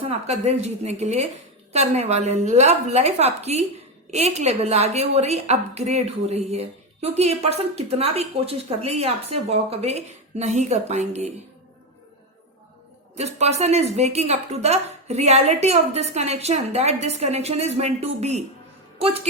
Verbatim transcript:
आपका दिल जीतने के लिए करने वाले। लव लाइफ आपकी एक लेवल आगे हो रही, अपग्रेड हो रही है, क्योंकि ये पर्सन कितना भी कोशिश कर ले ये आपसे वॉक अवे नहीं कर पाएंगे। This person is waking up to the reality of this connection, that this connection is meant to be. कुछ